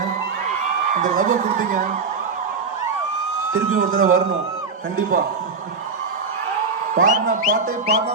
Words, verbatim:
இந்த லவ் கொடுத்தீங்க, திருப்பி ஒரு தடவை வரணும் கண்டிப்பா. பாடின பாட்டை பாட